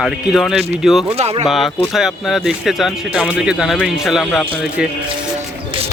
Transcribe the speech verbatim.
আর কি ধরনের ভিডিও বা কোথায় আপনারা দেখতে চান সেটা আমাদেরকে জানাবেন। ইনশাআল্লাহ আমরা আপনাদেরকে